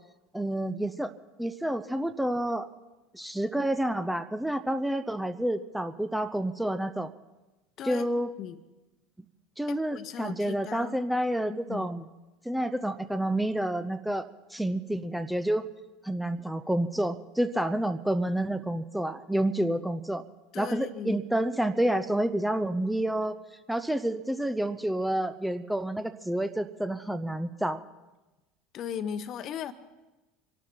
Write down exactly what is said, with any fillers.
呃，也是有也是有差不多十个月这样了吧，可是他到现在都还是找不到工作的那种，对，就就哎，我是感觉以前有听得到现到，在的这种嗯。现在这种 economy 的那个情景，感觉就很难找工作，就找那种 permanent 的工作啊，永久的工作。然后可是 对，intern 相对来说会比较容易哦，然后确实就是永久的员工的那个职位，就真的很难找。对，没错，因为